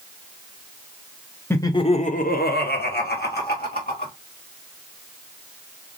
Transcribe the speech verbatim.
(no speech)